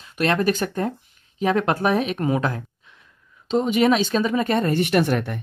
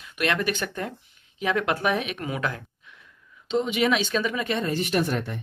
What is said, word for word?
तो यहाँ पे देख सकते हैं कि यहाँ पे पतला है, एक मोटा है। तो जो है ना इसके अंदर में ना क्या है, रेजिस्टेंस रहता है।